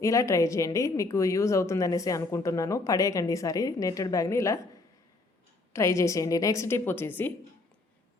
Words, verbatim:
ఇలా ట్రై చేయండి, మీకు యూజ్ అవుతుందనేసి అనుకుంటున్నాను. పడేయకండి ఈసారి నెట్టెడ్ బ్యాగ్ని, ఇలా ట్రై చేసేయండి. నెక్స్ట్ టిప్ వచ్చేసి